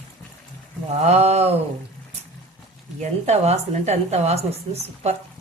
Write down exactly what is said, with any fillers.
Wow, ఎంత వాసన అంటే అంత వాసన వస్తుంది. సూపర్.